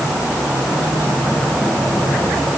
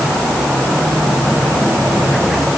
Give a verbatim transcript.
(no speech)